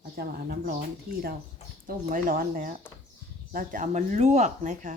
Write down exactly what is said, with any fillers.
เราจะมาเอาน้ำร้อนที่เราต้มไว้ร้อนแล้วเราจะเอามาลวกนะคะ